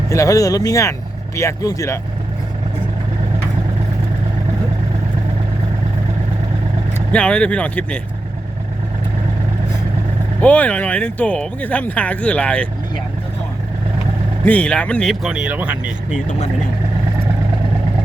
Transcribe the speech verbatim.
นี่แหละเขาจะเดินรถมีงานเปียกยุ่งสิละเงาเลยเด้อพี่น้องคลิปนี้โอ้ยหน่อยหน่อยนึงโตมันก็ทำท่าคืออะไรนี่ละมันหนีบเขาหนีเราไม่หันนี่นี่ตรงนั้นนี่